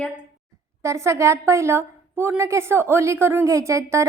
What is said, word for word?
तर सगळ्यात पहिलं पूर्ण केस ओली करून घ्यायचे आहेत. तर